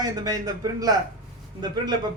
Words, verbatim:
இந்த இந்த பிரிண்ட்ல இந்த பிரிண்ட்ல இப்போ